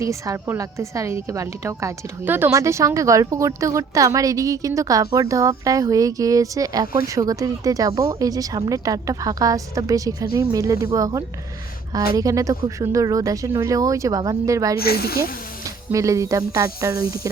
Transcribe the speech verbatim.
একদিকে সার্ফও লাগতেছে আর এদিকে বালতিটাও কাজের হয়ে তো তোমাদের সঙ্গে গল্প করতে করতে আমার এদিকে কিন্তু কাপড় ধোয়া প্রায় হয়ে গিয়েছে। এখন শুকোতে দিতে যাব। এই যে সামনে টারটা ফাঁকা আছে তো বেশ এখানেই মেলে দিব এখন। আর এখানে তো খুব সুন্দর রোদ আসে, নইলে ওই যে বাবানদের বাড়ির ওইদিকে মেলে দিতাম টারটার ওইদিকে।